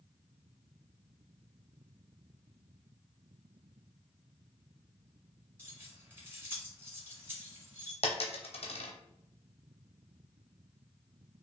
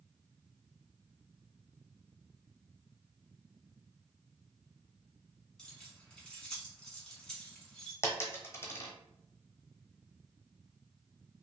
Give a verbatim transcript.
(no speech)